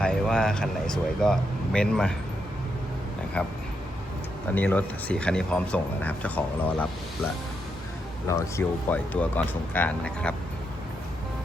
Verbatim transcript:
ใครว่าคันไหนสวยก็เม้นมานะครับตอนนี้รถสี่คันนี้พร้อมส่งแล้วนะครับเจ้าของรอรับและรอคิวปล่อยตัวก่อนสงกรานต์นะครับ